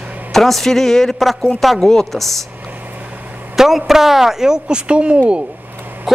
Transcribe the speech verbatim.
transferir ele para conta-gotas. Então, pra, eu costumo